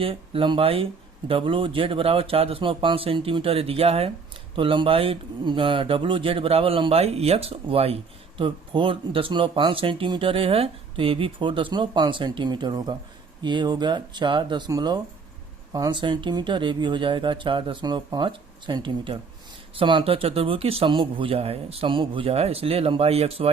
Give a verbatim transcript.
लंबाई W Z बराबर चार दशमलव पाँच सेंटीमीटर दिया है, तो लंबाई डब्ल्यू जेड बराबर लंबाई एक्स वाई, तो फोर दशमलव पाँच सेंटीमीटर है, तो ये भी फोर दशमलव पाँच सेंटीमीटर होगा। ये हो गया चार दशमलव पाँच सेंटीमीटर, ये भी हो जाएगा चार दशमलव पाँच सेंटीमीटर। समांतर चतुर्भुज की सम्मुख भुजा है, सम्मुख भुजा है, इसलिए लंबाई एक्स वाई